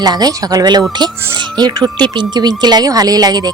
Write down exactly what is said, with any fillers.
লাগাই সকালবেলা উঠে। একটু ঠোঁটটি পিঙ্কি পিঙ্কি লাগে, ভালোই লাগে দেখতে।